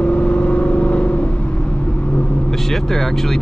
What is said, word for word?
The shifter actually